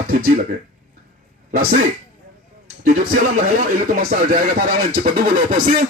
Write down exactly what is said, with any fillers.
Tiji lagi. Lasi. Tujuh sialam lah hello. Ini tu masa jaya kata orang cepat dulu loh posi.